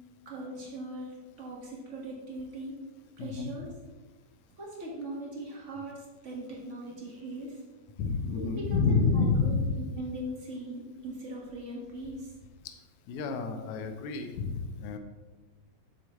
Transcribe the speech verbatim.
culture, toxic productivity, Mhm. pressures. First, technology hurts, then technology heals. It becomes an algorithm dependency instead of real peace. Yeah, I agree. Uh,